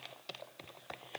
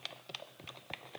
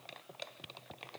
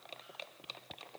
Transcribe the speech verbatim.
(no speech)